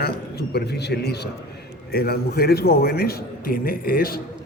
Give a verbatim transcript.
superficie lisa. En las mujeres jóvenes tiene, es